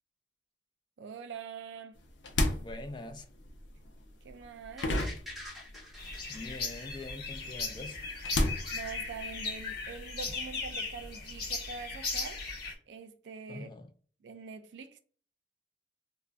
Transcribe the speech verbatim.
Hola, Buenas. ¿qué más? Bien, bien, ¿con qué andas? Nada, está viendo el, el documental de Karol G que acaba de sacar, este, Ajá. en Netflix.